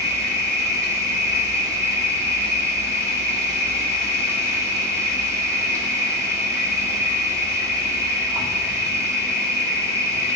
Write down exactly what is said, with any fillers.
(no speech)